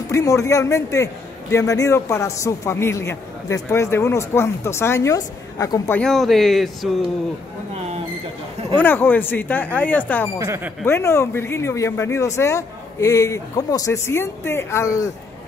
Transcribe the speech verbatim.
primordialmente bienvenido para su familia, después de unos cuantos años, acompañado de su... Una muchacha. Una jovencita, ahí estamos. Bueno, Virgilio, bienvenido sea. Eh, ¿Cómo se siente al